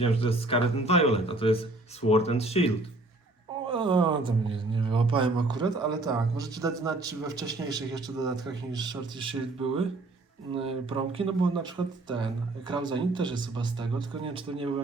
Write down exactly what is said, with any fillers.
Wiem, że to jest Scarlet and Violet, a to jest Sword and Shield. O, tam nie, nie wyłapałem akurat, ale tak. Możecie dać znać, czy we wcześniejszych jeszcze dodatkach niż Sword i Shield były promki, no bo na przykład ten Crown Zenith też jest chyba z tego, tylko nie wiem, czy to nie był